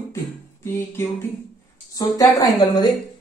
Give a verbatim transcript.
P Q T. सो त्या triangle मध्ये